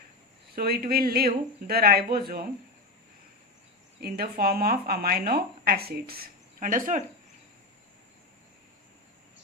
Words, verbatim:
So it will leave the ribosome in the form of amino acids. Understood?